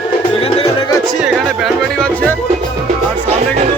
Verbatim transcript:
এখান থেকে দেখাচ্ছি এখানে ব্যান্ড বাজি বাজছে আর সামনে কিন্তু